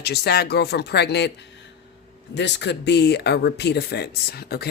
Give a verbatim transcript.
your sad girlfriend pregnant, this could be a repeat offense, okay?